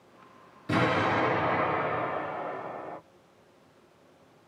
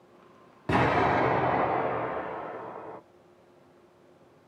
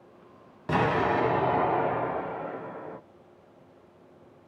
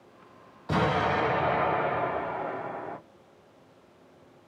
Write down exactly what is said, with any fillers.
(no speech)